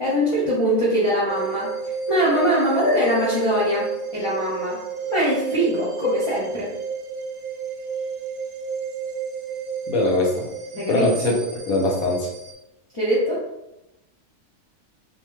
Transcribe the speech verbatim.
Ad un certo punto chiede alla mamma: Mamma, mamma, ma dov'è la Macedonia? E la mamma: Ma è nel frigo, come sempre. Bella questa. Hai Però non capito? ti sei abbastanza. Che hai detto?